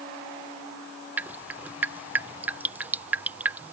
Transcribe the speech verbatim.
(no speech)